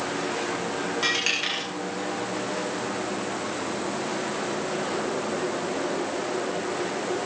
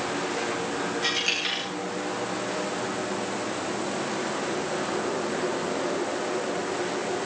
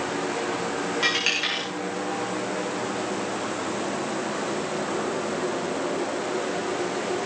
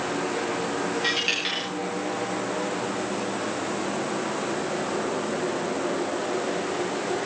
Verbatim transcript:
(no speech)